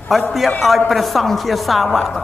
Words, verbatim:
ឲ្យទៀតឲ្យព្រះសង្ឃជាសាវក